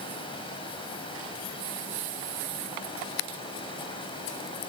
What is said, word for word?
(no speech)